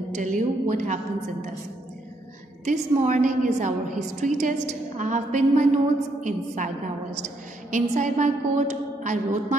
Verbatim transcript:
tell you what happens in this. This morning is our history test. I have pinned my notes inside my vest. Inside my coat, I wrote my